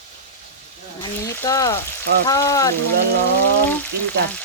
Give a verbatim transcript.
อันนี้ก็ทอดหมูกินกับ